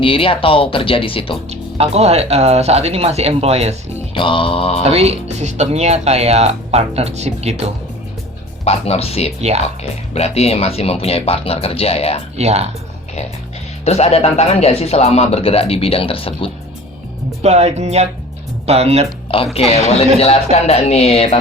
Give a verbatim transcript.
sendiri atau kerja di situ? Aku uh, saat ini masih employee sih. Oh. Tapi sistemnya kayak partnership gitu. Partnership. Ya. Oke. Okay. Berarti masih mempunyai partner kerja ya? Ya. Oke. Okay. Terus ada tantangan nggak sih selama bergerak di bidang tersebut? Banyak banget. Oke, okay, boleh dijelaskan nggak nih?